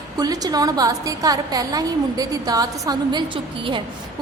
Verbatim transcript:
ਕੁੱਲ ਚਲਾਉਣ ਵਾਸਤੇ ਘਰ ਪਹਿਲਾਂ ਹੀ ਮੁੰਡੇ ਦੀ ਦਾਤ ਸਾਨੂੰ ਮਿਲ ਚੁੱਕੀ ਹੈ।